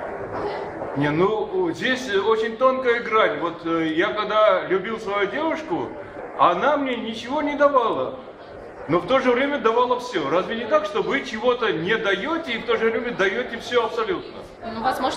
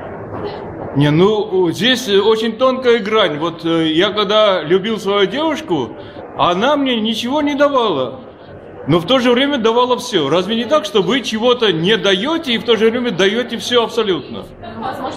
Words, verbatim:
Не, ну, здесь очень тонкая грань. Вот я когда любил свою девушку, она мне ничего не давала, но в то же время давала все. Разве не так, что вы чего-то не даете и в то же время даете все абсолютно? Ну, возможно,